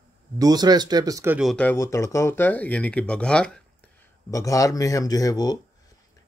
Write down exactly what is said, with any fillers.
दूसरा स्टेप इसका जो होता है वो तड़का होता है, यानी कि बघार। बघार में हम जो है वो